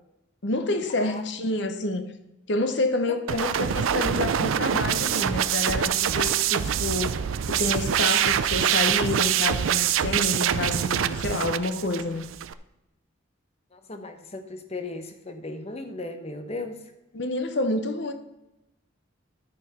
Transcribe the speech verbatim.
Não tem certinho, assim, que eu não sei também o quanto a fiscalização trabalha, assim, né? A galera tipo, que tem status que saiu, tem caso que não tem, tem caso que, sei lá, alguma coisa, né? Nossa, mas essa tua experiência foi bem ruim, né? Meu Deus. Menina, foi muito ruim.